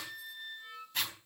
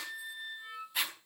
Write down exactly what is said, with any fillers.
(no speech)